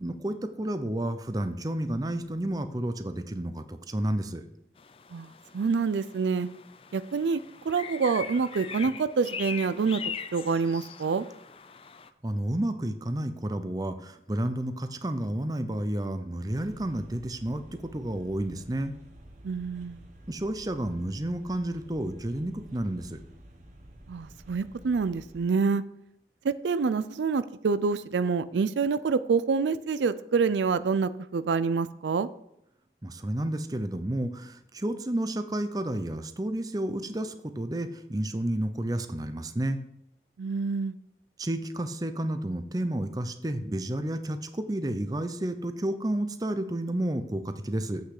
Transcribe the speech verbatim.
あのこういったコラボは普段興味がない人にもアプローチができるのが特徴なんです。あ、そうなんですね。逆にコラボがうまくいかなかった事例にはどんな特徴がありますか？あのうまくいかないコラボはブランドの価値観が合わない場合や無理やり感が出てしまうってことが多いんですね。うーん。消費者が矛盾を感じると受け入れにくくなるんです。あ、そういうことなんですね。接点がなさそうな企業同士でも印象に残る広報メッセージを作るにはどんな工夫がありますか？まあ、それなんですけれども、共通の社会課題やストーリー性を打ち出すことで印象に残りやすくなりますね。うーん。地域活性化などのテーマを生かしてビジュアルやキャッチコピーで意外性と共感を伝えるというのも効果的です。